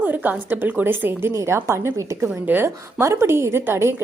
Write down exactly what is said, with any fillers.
ஒரு கான்ஸ்டபிள் கூட சேர்ந்து நேராக பண்ண வீட்டுக்கு வந்து மறுபடியும் இது தடை